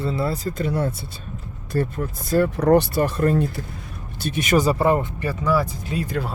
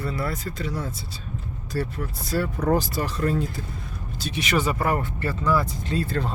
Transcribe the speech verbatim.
дванадцять тринадцять. Типу, це просто охреніти. Тільки що заправив п'ятнадцять літрів